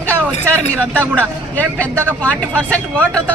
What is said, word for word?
వచ్చారు మీరంతా కూడా ఏం పెద్దగా ఫార్టీ పర్సెంట్ ఓటుతో